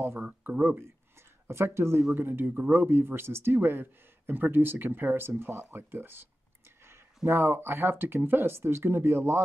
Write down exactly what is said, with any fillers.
solver Gurobi. Effectively, we're going to do Gurobi versus D-Wave and produce a comparison plot like this. Now, I have to confess, there's going to be a lot